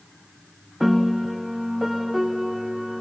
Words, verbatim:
(no speech)